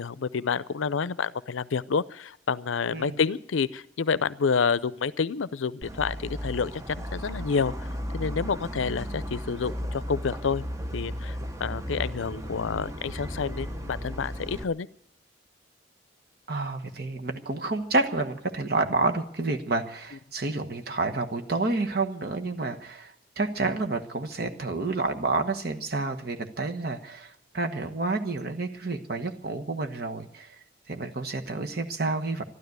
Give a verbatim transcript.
Được, bởi vì bạn cũng đã nói là bạn còn phải làm việc, đúng không? Bằng, à, máy Ừm. tính thì như vậy bạn vừa dùng máy tính mà vừa dùng điện thoại thì cái thời lượng chắc chắn sẽ rất là nhiều. Thế nên nếu mà có thể là sẽ chỉ sử dụng cho công việc thôi thì, à, cái ảnh hưởng của ánh sáng xanh đến bản thân bạn sẽ ít hơn đấy. Ờ, vậy thì mình cũng không chắc là mình có thể loại bỏ được cái việc mà Ừm, sử dụng điện thoại vào buổi tối hay không nữa, nhưng mà chắc chắn là mình cũng sẽ thử loại bỏ nó xem sao, tại vì mình thấy là nó ảnh hưởng quá nhiều đến cái cái việc mà giấc ngủ của mình rồi, thì mình cũng sẽ thử xem sao, hy vọng